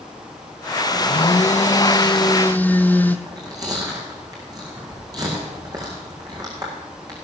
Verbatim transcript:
(no speech)